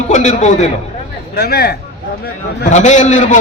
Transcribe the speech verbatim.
ಕೊಂಡಿರ್ಬಹುದೇನೋ, ಭ್ರಮೆಯಲ್ಲಿರ್ಬಹುದು.